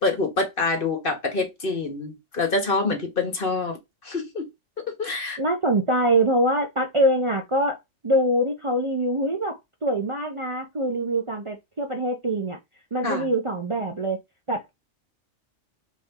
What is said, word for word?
เปิดหูเปิดตาดูกับประเทศจีน เราจะชอบเหมือนที่เปิ้ลชอบ น่าสนใจ เพราะว่าตั๊กเองอะก็ดูที่เขารีวิว อุ๊ย แบบสวยมากนะ คือรีวิวการไปเที่ยวประเทศจีนเนี่ย มันคจะมีอ่ะ ยู่ สอง แบบเลย แบบ